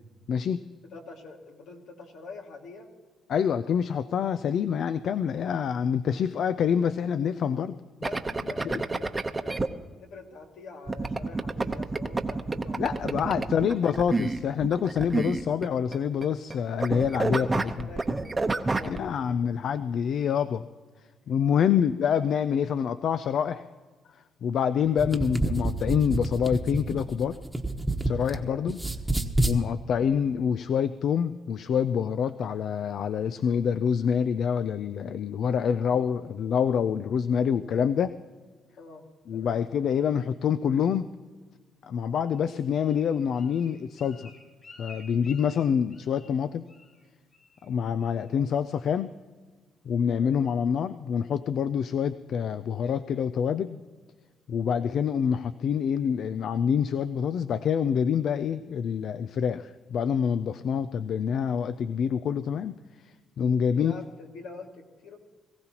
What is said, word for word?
ماشي. بتقطع ش... البطاطس بتقطع شرايح عاديه؟ ايوه اكيد مش هحطها سليمه يعني كامله يا عم انت شيف اه يا كريم، بس احنا بنفهم برضه. افرض تقطيع شرايح عاديه مثلا وانت هتحطها في لا الفرن. بقى صينيه بطاطس، احنا بناكل صينيه بطاطس صابع ولا صينيه بطاطس آه، اللي هي العاديه بتاعتنا؟ يا عم الحاج ايه يابا. المهم بقى بنعمل ايه، فبنقطعها شرائح، وبعدين بقى من مقطعين بصلايتين كده كبار شرايح برضو، ومقطعين وشوية توم وشوية بهارات على على اسمه ايه ده الروزماري ده، ولا ال- الورق الرو اللورا والروزماري والكلام ده. اه. وبعد كده ايه بقى بنحطهم كلهم مع بعض. بس بنعمل ايه بقى، بنبقى عاملين الصلصة. فبنجيب مثلا شوية طماطم مع معلقتين صلصة خام، وبنعملهم على النار، ونحط برضو شوية آه، بهارات كده وتوابل. وبعد كده نقوم حاطين ايه ال- عاملين شويه بطاطس. بعد كده نقوم جايبين بقى ايه ال- الفراخ بعد ما نضفناها وتبلناها وقت كبير وكله تمام. نقوم جايبين. بتلعب تتبيله وقت كتير؟